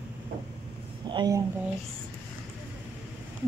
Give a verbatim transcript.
Ayan guys.